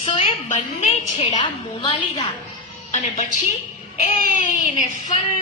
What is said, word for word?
તો એ બંને છેડા મોંમાં લીધા અને પછી એને ફર